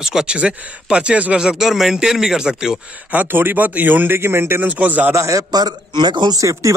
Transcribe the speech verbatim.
उसको अच्छे से परचेज कर सकते हो और मेंटेन भी कर सकते हो। हाँ, थोड़ी बहुत Hyundai की मेंटेनेंस कॉस्ट ज्यादा है, पर मैं कहूँ सेफ्टी